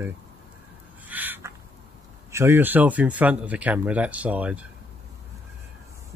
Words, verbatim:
Show yourself in front of the camera, that side.